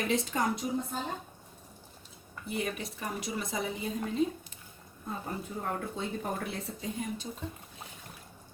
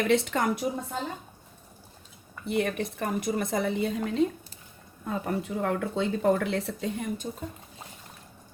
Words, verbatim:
Everest का आमचूर मसाला, ये Everest का आमचूर मसाला लिया है मैंने। आप आमचूर पाउडर कोई भी पाउडर ले सकते हैं आमचूर का।